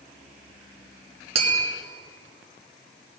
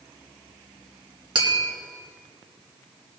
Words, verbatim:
(no speech)